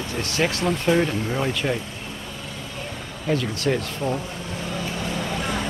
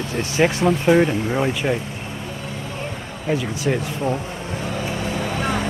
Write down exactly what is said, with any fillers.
It's excellent food and really cheap. As you can see, it's full.